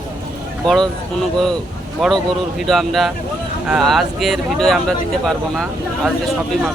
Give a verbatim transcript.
বড় কোনো বড় গরুর ভিডিও আমরা আজকের ভিডিও আমরা দিতে পারবো না, আজকে সবই